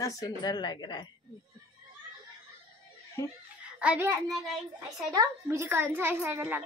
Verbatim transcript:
सुंदर लग रहा है। अभी हमने गाइस आई शेडो, मुझे कौन सा आई शेडो लगा